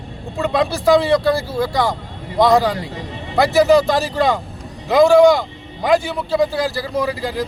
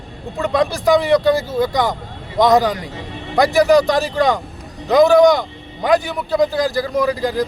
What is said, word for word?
ఇప్పుడు పంపిస్తాము ఈ యొక్క యొక్క వాహనాన్ని. పద్దెనిమిదవ తారీఖున గౌరవ మాజీ ముఖ్యమంత్రి గారు జగన్మోహన్ రెడ్డి గారు